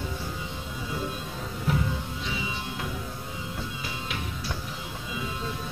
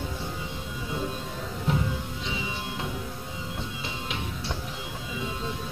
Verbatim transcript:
(no speech)